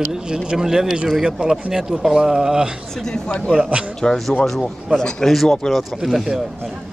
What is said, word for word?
Je, je me lève et je regarde par la fenêtre ou par la... C'est des fois. Voilà. Tu vas jour à jour, voilà. Et jour après l'autre. Tout à fait, ouais. Ouais.